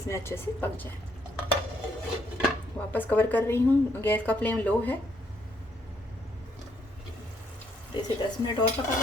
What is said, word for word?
इसमें अच्छे से पक जाए। वापस कवर कर रही हूँ, गैस का फ्लेम लो है। इसे दस मिनट और पका